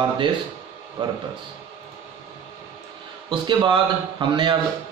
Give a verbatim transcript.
For this purpose. उसके बाद हमने अब